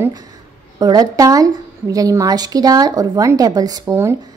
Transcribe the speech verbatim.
उड़द दाल यानी माश की दाल और वन टेबल स्पून